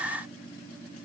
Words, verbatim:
(no speech)